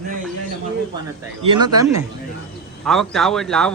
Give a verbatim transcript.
ઈ નતા એમ ને આ વખતે આવો એટલે આવો